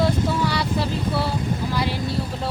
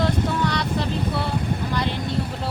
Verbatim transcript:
दोस्तों आप सभी को हमारे न्यू ब्लॉग